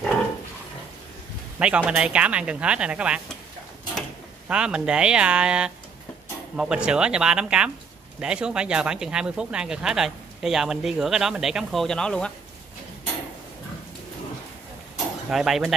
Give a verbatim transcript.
Mấy con bên đây cám ăn gần hết rồi nè các bạn. Đó, mình để uh, một bịch sữa và ba nắm cám, để xuống phải giờ khoảng chừng hai mươi phút nó ăn gần hết rồi. Bây giờ mình đi rửa cái đó, mình để cám khô cho nó luôn á. Rồi bày bên đây.